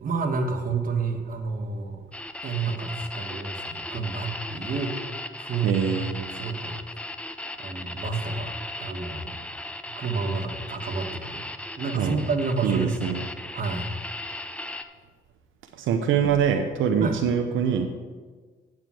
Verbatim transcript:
まあなんか本当に、あの、世の中の主体を動かしに行くんだっていう雰囲気がえすごく、あの、バスとか、あの、車の中でも高まってて、なんかー、そんな感じの場あ、いい所です。ですね。はい。その車で通る道の横に